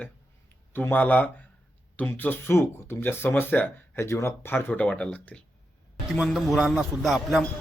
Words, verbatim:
तुम्हाला तुमचं सुख, तुमच्या समस्या ह्या जीवनात फार छोट्या वाटायला लागतील. मतिमंद मुलांना सुद्धा आपल्या